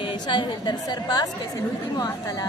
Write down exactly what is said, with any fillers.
Eh, ya desde el tercer pass, que es el último, hasta la